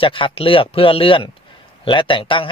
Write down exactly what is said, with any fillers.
จะคัดเลือกเพื่อเลื่อนและแต่งตั้ง